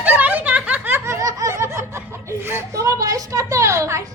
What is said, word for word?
তোমার বয়স কত?